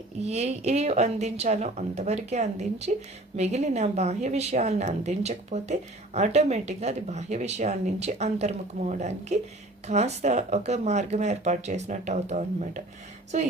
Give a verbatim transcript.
ఏ ఏ అందించాలో అంతవరకే అందించి మిగిలిన బాహ్య విషయాలను అందించకపోతే ఆటోమేటిక్గా అది బాహ్య విషయాల నుంచి అంతర్ముఖం అవడానికి కాస్త ఒక మార్గం ఏర్పాటు చేసినట్టు అవుతాం అనమాట. సో